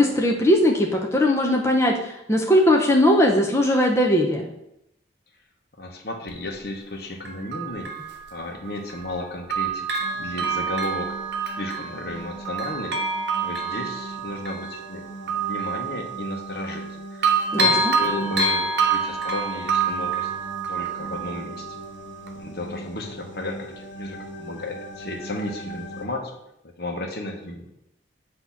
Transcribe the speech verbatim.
Быстрые признаки, по которым можно понять, насколько вообще новость заслуживает доверия. А, Смотри, если источник анонимный, а, имеется мало конкретики или заголовок слишком эмоциональный, то здесь нужно быть внимание и насторожиться. Также Ясно. стоило бы быть осторожнее, если новость только в одном месте. Дело в том, что быстрая проверка таких признаков помогает отсеять сомнительную информацию, поэтому обрати на это внимание.